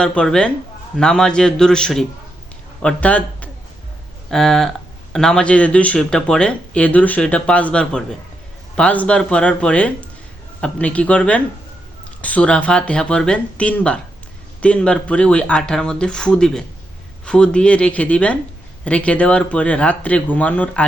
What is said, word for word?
পড়বেন নামাজে দুরূদ শরীফ, অর্থাৎ নামাজে যে দুরূদ শরীফটা পড়ে এই দুরূদ শরীফটা পাঁচবার পড়বেন। পাঁচবার পড়ার পরে আপনি কি করবেন, সূরা ফাতিহা পড়বেন তিনবার। তিনবার পরে ওই আঠার মধ্যে ফু দিবেন, ফু দিয়ে রেখে দিবেন। রেখে দেওয়ার পরে রাত্রে ঘুমানোর